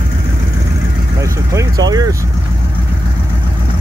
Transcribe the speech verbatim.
Nice and clean, it's all yours.